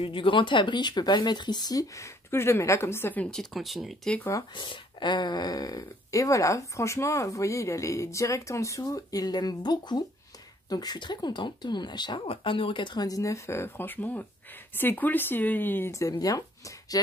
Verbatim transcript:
du grand abri, je peux pas le mettre ici. Du coup, je le mets là, comme ça, ça fait une petite continuité, quoi. Euh, et voilà, franchement, vous voyez, il est allé direct en dessous. Il l'aime beaucoup. Donc, je suis très contente de mon achat. un euro quatre-vingt-dix-neuf, euh, franchement, c'est cool s'ils aiment bien.